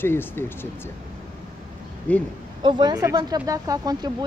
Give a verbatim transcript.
Ce este excepția? Bine. Voiam să vă întreb dacă a contribuit